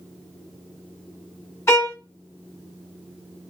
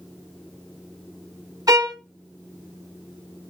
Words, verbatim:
(no speech)